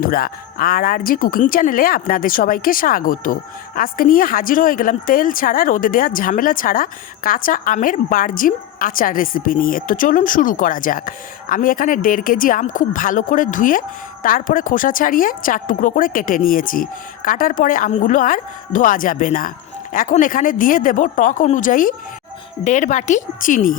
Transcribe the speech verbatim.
বন্ধুরা আর আর জি কুকিং চ্যানেলে আপনাদের সবাইকে স্বাগত। আজকে নিয়ে হাজির হয়ে গেলাম তেল ছাড়া, রোদে দেওয়ার ঝামেলা ছাড়া কাঁচা আমের বার্জিম আচার রেসিপি নিয়ে। তো চলুন শুরু করা যাক। আমি এখানে দেড় কেজি আম খুব ভালো করে ধুয়ে তারপরে খোসা ছাড়িয়ে চার টুকরো করে কেটে নিয়েছি। কাটার পরে আমগুলো আর ধোয়া যাবে না। এখন এখানে দিয়ে দেব টক অনুযায়ী দেড় বাটি চিনি।